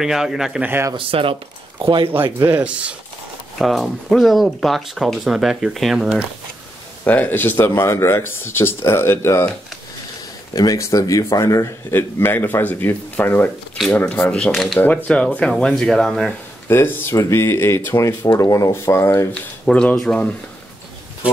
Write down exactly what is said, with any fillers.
out, you're not going to have a setup quite like this. Um, what is that little box called that's on the back of your camera there? That is just a Monitor X. It's just uh, it uh, it makes the viewfinder. It magnifies the viewfinder like three hundred times or something like that. What uh, what kind of lens you got on there? This would be a twenty-four to one oh five. What do those run?